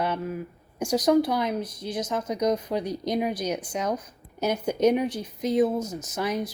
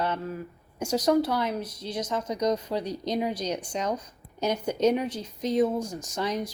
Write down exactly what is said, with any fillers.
Um, so sometimes you just have to go for the energy itself. And if the energy feels and sounds